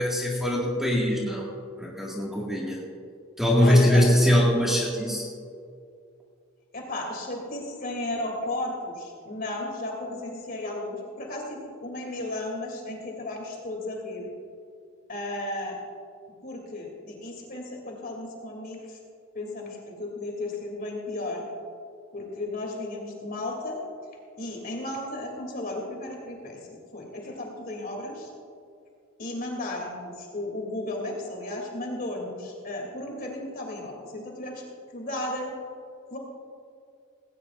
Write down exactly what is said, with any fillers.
assim fora do país, não. Por acaso não convinha. Tu alguma vez tiveste assim alguma chatice? Epá, chatice em aeroportos, não, já presenciei alguns. Por acaso tive uma em Milão, mas em que acabámos todos a rir. Ah, porque, e isso pensa, quando falam isso com amigos, pensamos que aquilo podia ter sido bem pior, porque nós vinhamos de Malta e em Malta aconteceu logo, o primeiro que foi péssimo, foi, aquilo estava tudo em obras e mandaram-nos, o, o Google Maps, aliás, mandou-nos uh, por um caminho que estava em obras, então tivemos que dar